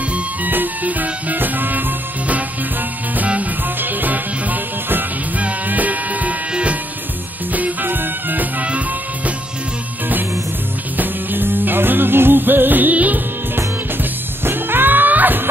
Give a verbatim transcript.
I really move, baby.